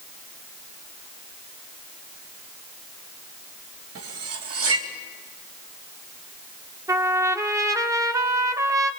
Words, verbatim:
(no speech)